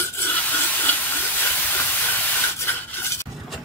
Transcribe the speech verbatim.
(no speech)